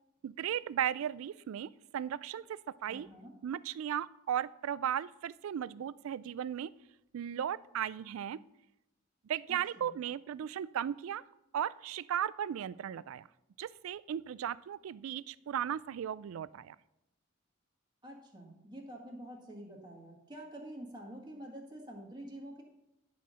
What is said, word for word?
Great barrier reef में संरक्षण से सफाई, मछलियां और प्रवाल फिर से मजबूत सहजीवन में लौट आई हैं। वैज्ञानिकों ने प्रदूषण कम किया और शिकार पर नियंत्रण लगाया, जिससे इन प्रजातियों के बीच पुराना सहयोग लौट आया। अच्छा, ये तो आपने बहुत सही बताया। क्या कभी इंसानों की मदद से समुद्री जीवों के